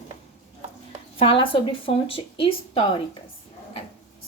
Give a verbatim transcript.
Fala sobre fontes históricas.